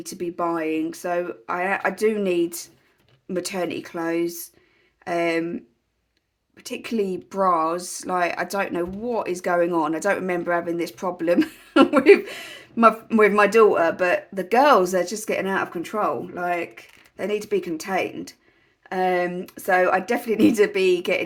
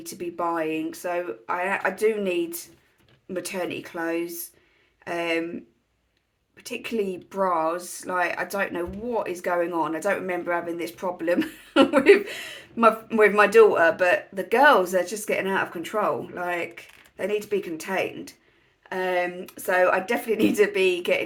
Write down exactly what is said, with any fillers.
to be buying. So I, I do need maternity clothes, um, particularly bras. Like, I don't know what is going on. I don't remember having this problem with my with my daughter, but the girls, they're just getting out of control. Like, they need to be contained. Um, so I definitely need to be getting